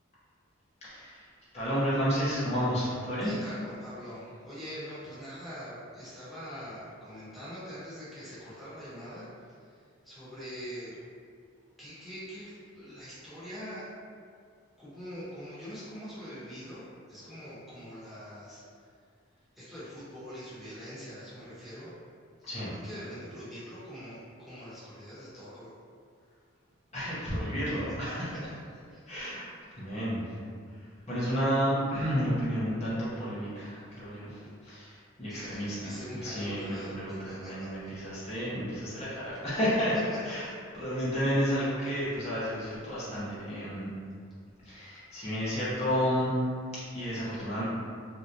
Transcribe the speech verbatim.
¿Qué tal, hombre Ramses? ¿Cómo vamos? ¿Todo bien? Hey, Carlos, Pablo. Oye, bro, pues nada, estaba comentándote antes de que se cortara la llamada sobre qué, qué, qué, la historia, como, como yo no sé cómo ha sobrevivido, es como, como las, esto del fútbol y su violencia, a eso me refiero. Sí. No hay que deberían de prohibirlo como, como las corridas de toro. Prohibirlo. Men. Bueno, es una opinión un tanto polémica, creo yo, y extremista. Hice un Sí, callo, me, me eh, preguntas, me, me pisaste, me pisaste la cara. Realmente men, es algo que, pues a veces disfruto bastante. Em, si bien es cierto, y desafortunadamente,